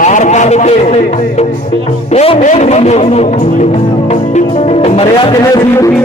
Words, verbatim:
are पाद के ओ मेरे बंदो मरिया किने सी